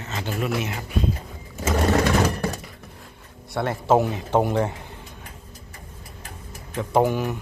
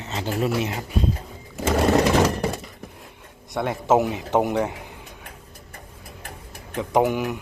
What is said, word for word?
อ่าดูรุ่นนี้ครับสแลกตรงเนี่ยตรงเลยเกือบตรง